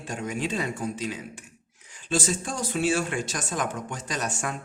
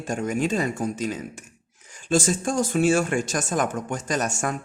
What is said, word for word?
intervenir en el continente. Los Estados Unidos rechaza la propuesta de la Santa